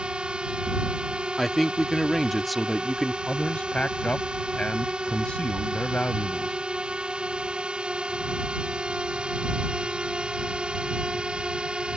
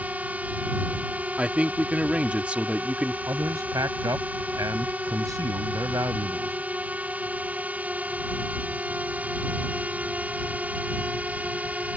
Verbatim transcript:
I think we can arrange it so that you can. Others packed up and concealed their valuables.